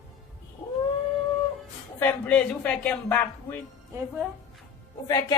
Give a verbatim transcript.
Ou fait plaisir, ou fait qu'un bac, oui. Et vrai? Ou fait